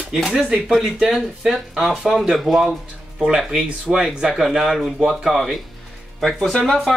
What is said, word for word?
Il existe des polytènes faites en forme de boîte pour la prise, soit hexagonale ou une boîte carrée. Fait qu'il faut seulement faire